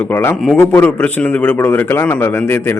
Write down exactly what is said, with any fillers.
கொள்ளலாம். முகப்பொரு பிரச்சனையிலிருந்து விடுபடுவதற்கெல்லாம் நம்ம வெந்தயத்தை